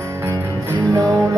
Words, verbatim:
You know